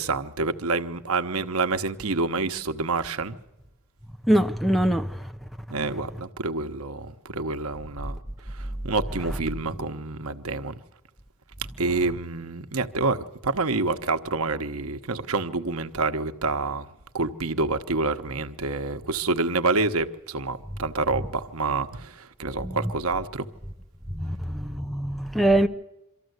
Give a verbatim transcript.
interessante. L'hai, l'hai mai sentito? Mai visto The Martian? No, no, no. Eh, guarda, pure quello, pure quello è una, un ottimo film con Matt Damon. E niente, vabbè, parlami di qualche altro, magari, che ne so, c'è un documentario che ti ha colpito particolarmente. Questo del nepalese, insomma, tanta roba, ma che ne so, qualcos'altro? Eh,